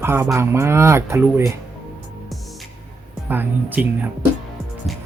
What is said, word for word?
ผ้าบางมากทะลุเลยบางจริงๆครับ